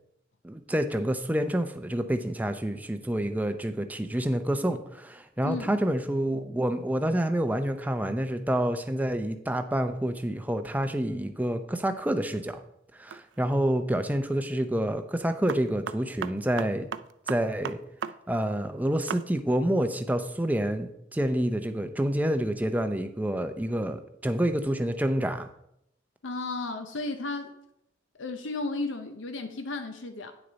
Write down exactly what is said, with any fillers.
在整个苏联政府的这个背景下去去做一个这个体制性的歌颂。然后他这本书我我到现在还没有完全看完，但是到现在一大半过去以后，他是以一个哥萨克的视角，然后表现出的是这个哥萨克这个族群在在呃俄罗斯帝国末期到苏联建立的这个中间的这个阶段的一个一个整个一个族群的挣扎。啊，所以他呃是用了一种有点批判的视角。